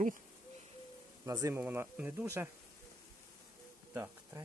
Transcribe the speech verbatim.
На зиму вона не дуже. Так,